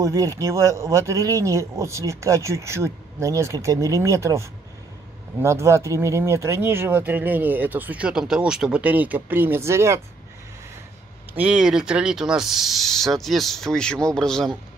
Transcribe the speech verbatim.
У верхней ватерлинии вот слегка чуть-чуть на несколько миллиметров, на два-три миллиметра ниже ватерлинии. Это с учетом того, что батарейка примет заряд. И электролит у нас соответствующим образом